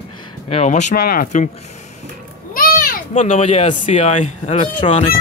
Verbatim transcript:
Jó, most már látunk. Nem! Mondom, hogy el cé i Electronic.